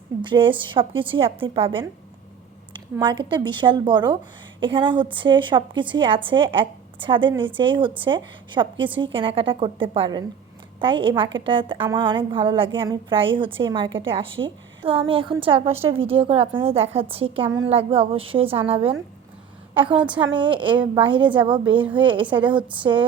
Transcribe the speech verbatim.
Dress সব কিছুই আপনি পাবেন। মার্কেটটা বিশাল বড়, এখানে হচ্ছে সব কিছুই আছে, এক ছাদের নিচেই হচ্ছে সব কিছুই কেনাকাটা করতে পারবেন। তাই এই মার্কেটটা আমার অনেক ভালো লাগে, আমি প্রায়ই হচ্ছে এই মার্কেটে আসি। তো আমি এখন চার পাঁচটা ভিডিও করে আপনাদের দেখাচ্ছি, কেমন লাগবে অবশ্যই জানাবেন। এখন হচ্ছে আমি বাইরে যাব, বের হয়ে এই সাইডে হচ্ছে